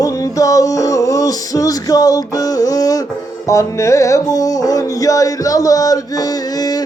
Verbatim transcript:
Onda ıssız kaldı annemin yaylalardı.